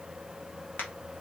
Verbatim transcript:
(no speech)